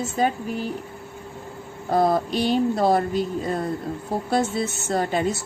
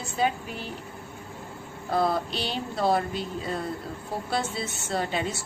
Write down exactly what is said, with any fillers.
is that we uh, aimed or we uh, focus this uh, telescope